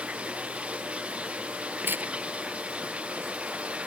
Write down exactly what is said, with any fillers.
(no speech)